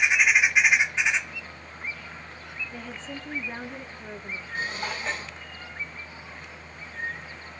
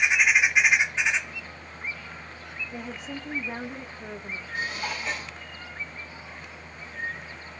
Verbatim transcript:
They had simply rounded a curve in the trail.